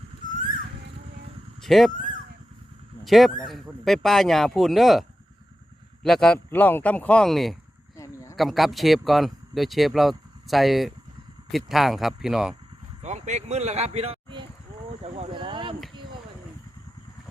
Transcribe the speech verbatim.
เชฟเชฟไปป้าหญ้าพูนเด้อแล้วก็ล่องตั้มข้องนี่กำกับเชฟก่อนโดยเชฟเราใส่ผิดทางครับพี่น้องสองเป๊กมึนแล้วครับพี่น้อง